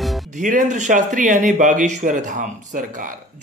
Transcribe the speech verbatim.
धीरेंद्र शास्त्री यांनी बागेश्वर धाम सरकार